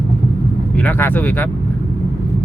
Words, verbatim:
อยู่ราคาสวิตครับ